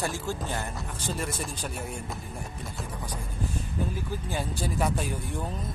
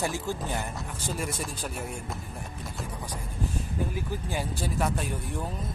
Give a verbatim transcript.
sa likod niyan, actually residential area yung building na pinakita ko sa inyo. Yung likod niyan, dyan itatayo yung